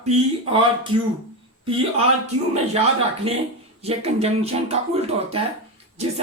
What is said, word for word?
P और Q. P और Q में याद रख लें ये कंजंक्शन का उल्ट होता है, जिसे